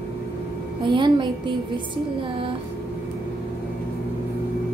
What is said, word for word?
Ayan, may T V sila.